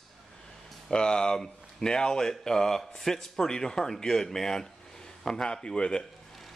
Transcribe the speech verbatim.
Um, now it uh, fits pretty darn good, man. I'm happy with it.